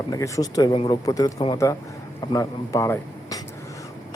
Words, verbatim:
আপনাকে সুস্থ এবং রোগ প্রতিরোধ ক্ষমতা আপনার বাড়ায়।